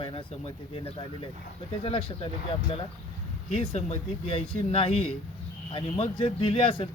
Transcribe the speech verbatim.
ना संमती देण्यात आलेली आहे, तर त्याच्या लक्षात आले की आपल्याला ही संमती द्यायची नाही आणि मग जे दिली असेल